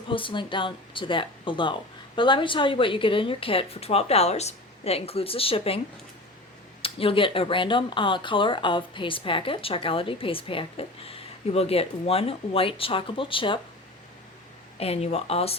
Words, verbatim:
post a link down to that below. But let me tell you what you get in your kit for twelve dollars. That includes the shipping. You'll get a random uh, color of paste packet, Chalkology paste packet. You will get one white chalkable chip, and you will also